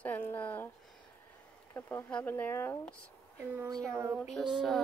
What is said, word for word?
and uh, a couple of habaneros. And we'll so we'll just, uh,